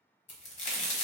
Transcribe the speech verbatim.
(no speech)